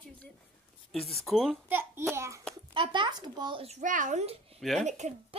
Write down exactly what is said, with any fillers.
Choose it. Is this cool? That, yeah. A basketball is round. Yeah. And it can